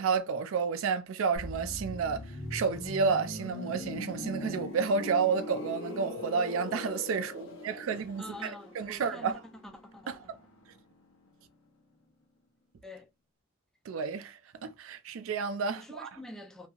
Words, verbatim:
他的狗说我现在不需要什么新的手机了，新的模型，什么新的科技我不要，我只要我的狗狗能跟我活到一样大的岁数，这些科技公司干点正事儿吧。对对，是这样的。说上面的投